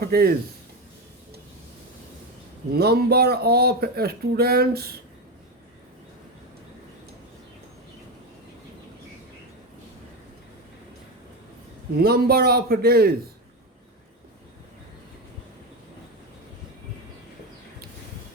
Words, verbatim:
is number of students number of days